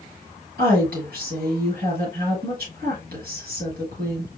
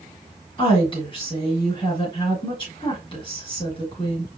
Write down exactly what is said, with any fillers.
"I dare say you haven't had much practice," said the Queen.